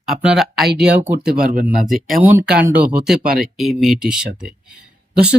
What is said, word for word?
আপনারা আইডিয়াও করতে পারবেন না যে এমন কাণ্ড হতে পারে এই মেয়েটির সাথে। দর্শক